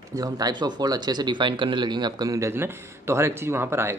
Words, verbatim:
जब हम types of fault अच्छे से डिफाइन करने लगेंगे अपकमिंग डेज में, तो हर एक चीज़ वहाँ पर आएगा।